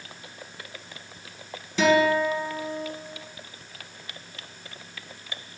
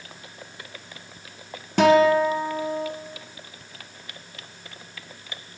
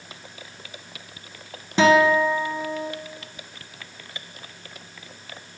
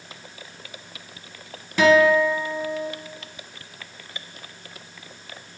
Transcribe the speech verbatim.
(no speech)